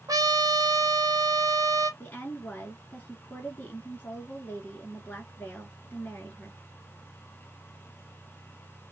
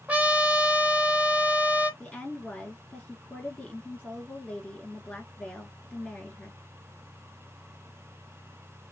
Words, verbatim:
The end was that he courted the inconsolable lady in the black veil and married her.